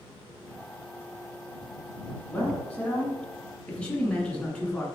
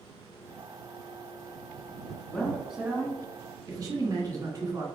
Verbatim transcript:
Well, sit down. If the shooting match is not too far